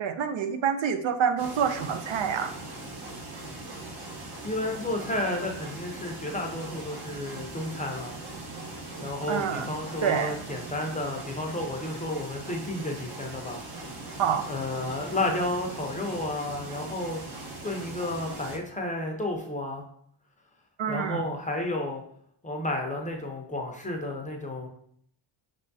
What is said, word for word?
对，那你一般自己做饭都做什么菜呀？一般做菜那肯定是绝大多数都是中餐了。然后比嗯，方说对，简单的，比方说我就说我们最近这几天的吧，好，呃，辣椒炒肉啊，然后炖一个白菜豆腐啊，然后嗯还有我买了那种广式的那种